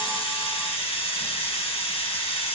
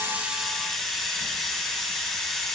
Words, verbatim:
(no speech)